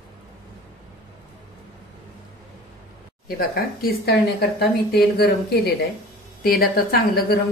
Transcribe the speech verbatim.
हे बघा, किस तळण्याकरता मी तेल गरम केलेलं आहे. तेल आता चांगलं गरम